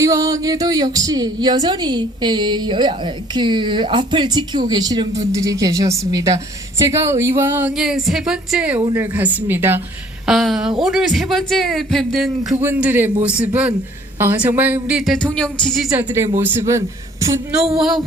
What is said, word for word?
이왕에도 역시 여전히 그 앞을 지키고 계시는 분들이 계셨습니다. 제가 의왕에 세 번째 오늘 갔습니다. 아, 오늘 세 번째 뵙는 그분들의 모습은 아, 정말 우리 대통령 지지자들의 모습은 분노와